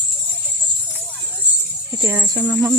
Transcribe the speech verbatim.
Thì siya mamam